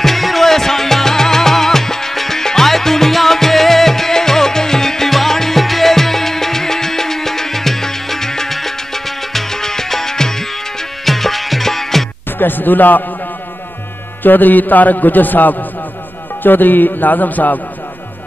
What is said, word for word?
पीर होए साया आए दुनिया में के हो गई दीवानी तेरी। कैसदुल्ला चौधरी तारक गुजर साहब, चौधरी नाजम साहब,